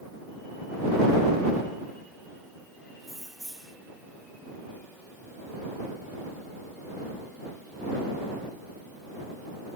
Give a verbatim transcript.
(no speech)